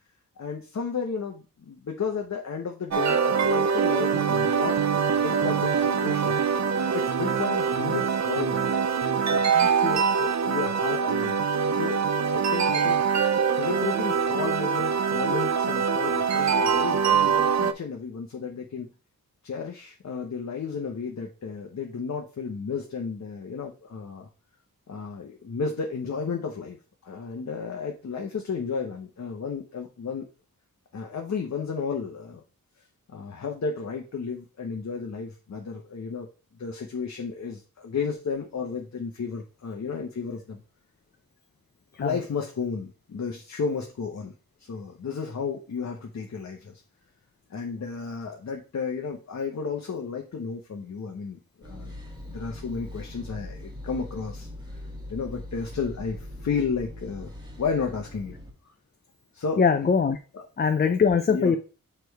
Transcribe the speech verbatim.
And somewhere, you know, because at the end of the day, quality life is not become a celebration, it's become a human story that keeps your, your heart alive. So I think I think celebrating small moments, moments and small victories is very important for each and everyone, so that they can cherish uh, their lives in a way that uh, they do not feel missed, and uh, you know uh, uh, miss the enjoyment of life. And uh, it- life is to enjoy, man. Uh, one uh, one uh, every once in a while, uh, uh, have that right to live and enjoy the life, whether uh, you know the situation is against them or with in favor, uh, you know in favor of them. Yeah. Life must go on, the show must go on. So this is how you have to take your life as. And uh, that uh, you know I would also like to know from you. I mean, uh, there are so many questions I come across, you know but uh, still I feel like, uh, why not asking you? So, Yeah, go on. I'm ready to answer for you. you.